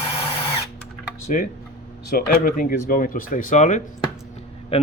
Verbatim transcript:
See? So everything is going to stay solid. And